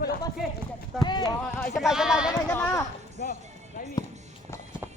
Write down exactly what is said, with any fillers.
Isa pa, isa pa, isa pa, isa pa.